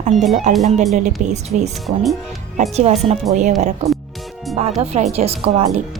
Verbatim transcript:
అందులో అల్లం వెల్లుల్లి పేస్ట్ వేసుకొని పచ్చివాసన పోయే వరకు బాగా ఫ్రై చేసుకోవాలి.